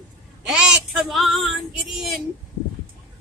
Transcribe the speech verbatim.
Hey, come on, get in.